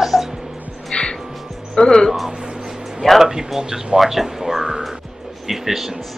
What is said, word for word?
Mm-hmm. um, a yep. lot of people just watch it for efficiency.